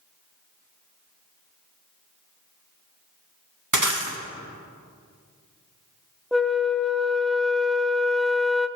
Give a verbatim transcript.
(no speech)